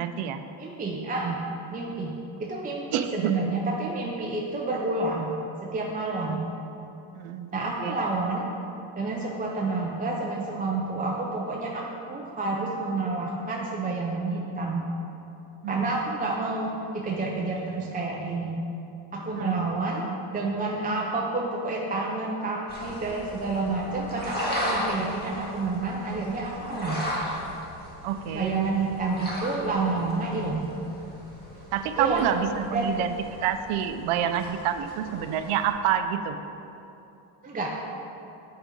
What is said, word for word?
Berarti ya? Mimpi, heeh, mimpi. Itu mimpi sebenarnya, tapi mimpi itu berulang setiap malam. Mhm. Nah, aku lawan dengan sekuat tenaga, dengan semampu aku, pokoknya aku harus mengalahkan si bayangan hitam. Karena aku nggak mau dikejar-kejar terus kayak gini. Aku Mhm. melawan dengan apa pun, pokoknya tangan, kaki, dan segala macam, karena aku punya keyakinan aku menang, akhirnya aku menang. Oke. Bayangan hitam itu lama-lama hilang. Tapi kamu Hilang, nggak bisa dan mengidentifikasi bayangan hitam itu sebenarnya apa gitu? Enggak.